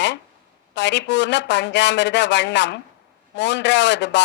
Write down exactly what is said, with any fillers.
பரிபூர்ண பஞ்சாமிர்த வண்ணம் மூன்றாவது